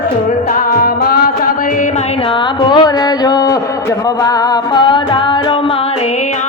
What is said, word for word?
સુરતામાં સબરી મહિના બોરજો જમવા પધારો મારે